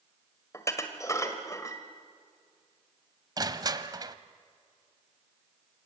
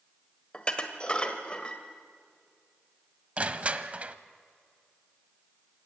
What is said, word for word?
(no speech)